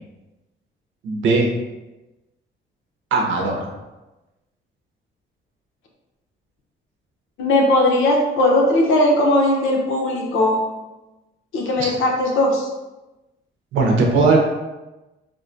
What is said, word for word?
de Amador. ¿Me podrías, puedo utilizar el comodín del público y que me descartes dos? Bueno, te puedo dar